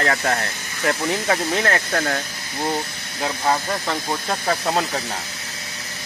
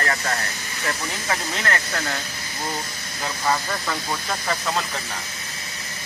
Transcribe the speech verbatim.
जाता है। सेपोनिन का जो मेन एक्शन है वो गर्भाशय संकोचक का शमन करना।